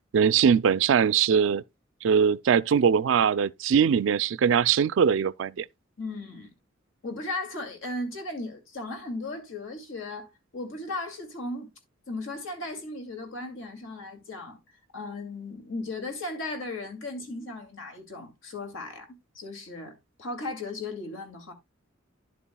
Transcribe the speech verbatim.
人性本善是就是在中国文化的基因里面是更加深刻的一个观点。嗯，我不知道从嗯、呃这个你讲了很多哲学，我不知道是从怎么说现代心理学的观点上来讲，嗯、你觉得现代的人更倾向于哪一种说法呀？就是抛开哲学理论的话。